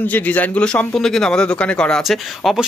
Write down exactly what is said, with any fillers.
যে ডিজাইনগুলো সম্পূর্ণ কিন্তু আমাদের দোকানে করা আছে। অবশ্যই